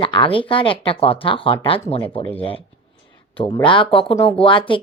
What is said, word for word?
আগেকার একটা কথা হঠাৎ মনে পড়ে যায়। তোমরা কখনো গোয়া থেকে